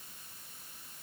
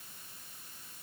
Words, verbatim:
(no speech)